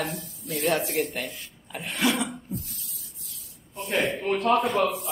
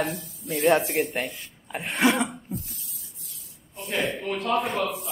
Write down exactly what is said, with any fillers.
Maybe that's a good thing. I don't know. Okay, when we talk about